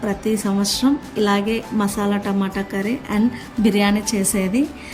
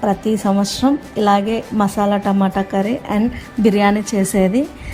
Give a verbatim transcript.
ప్రతి సంవత్సరం ఇలాగే మసాలా టమాటా కర్రీ అండ్ బిర్యానీ చేసేది.